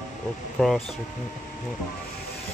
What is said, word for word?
or cross or